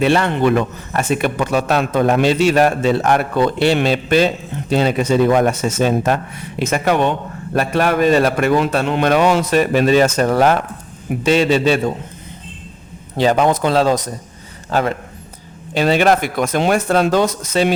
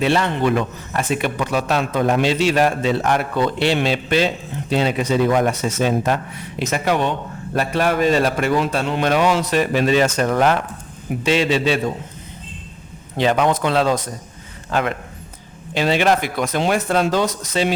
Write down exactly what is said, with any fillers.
del ángulo. Así que por lo tanto la medida del arco M P tiene que ser igual a sesenta. Y se acabó. La clave de la pregunta número once vendría a ser la D de dedo. Ya, vamos con la doce. A ver, en el gráfico se muestran dos semi